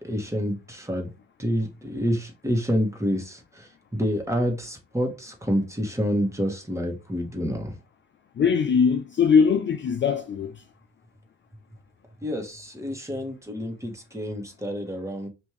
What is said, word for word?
ancient tradi- ancient ancient Greece, they had sports competition just like we do now. Really? So the Olympic is that old? Yes, ancient Olympics games started around